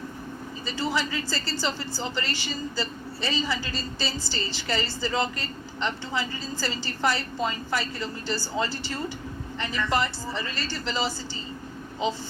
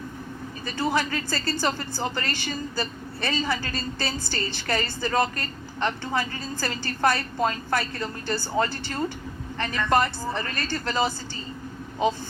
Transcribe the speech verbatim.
In the two hundred seconds of its operation, the L one ten stage carries the rocket up to one hundred seventy-five point five kilometers altitude and imparts a relative velocity of